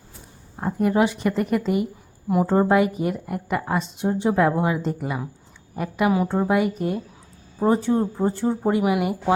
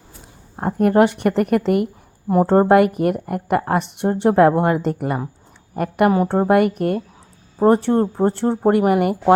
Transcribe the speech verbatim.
আখের রস খেতে খেতেই মোটর বাইকের একটা আশ্চর্য ব্যবহার দেখলাম। একটা মোটর বাইকে প্রচুর প্রচুর পরিমাণে